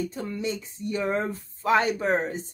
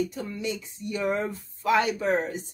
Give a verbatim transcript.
to mix your fibers.